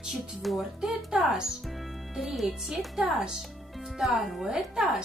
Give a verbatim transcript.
четвертый этаж, третий этаж, второй этаж,